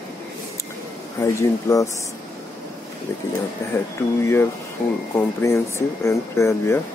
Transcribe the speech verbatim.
hygiene plus देखिए यहाँ पे है two year full comprehensive and fair where